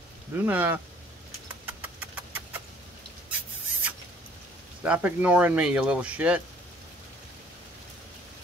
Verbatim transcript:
Luna. Stop ignoring me, you little shit.